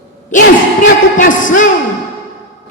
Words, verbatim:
E as preocupações